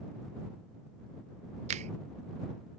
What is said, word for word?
(no speech)